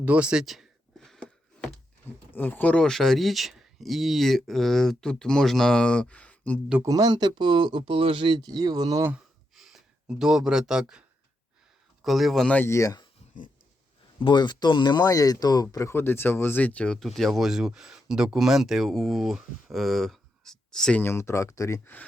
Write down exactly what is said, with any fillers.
досить хороша річ. І е, тут можна документи положити, і воно добре так, коли вона є. Бо в тому немає, і то приходиться возити, тут я возю документи у е, синьому тракторі.